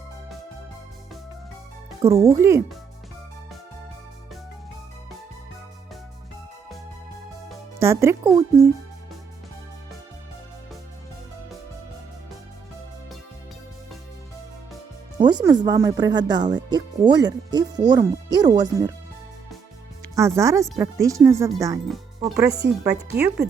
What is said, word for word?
Круглі? Та трикутні? Ось ми з вами пригадали і колір, і форму, і розмір. А зараз практичне завдання. Попросіть батьків